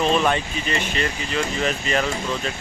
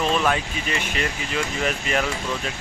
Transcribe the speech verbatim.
तो लाइक कीजिए, शेयर कीजिए और यूएसबीआरएल प्रोजेक्ट